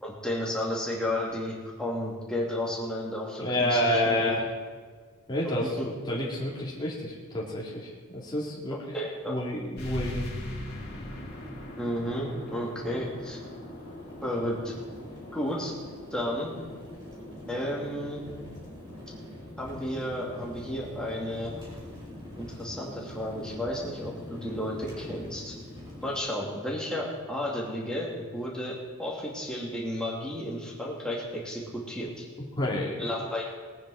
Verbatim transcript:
Und denen ist alles egal, die hauen Geld raus ohne Ende auf der Äh, nee, da, hast du, da liegst du wirklich richtig, tatsächlich. Es ist wirklich okay. Mhm, okay. Verrückt. Gut, dann ähm, haben, wir, haben wir hier eine interessante Frage. Ich weiß nicht, ob du die Leute kennst. Mal schauen. Welcher Adelige wurde offiziell wegen Magie in Frankreich exekutiert? Okay. Lafayette.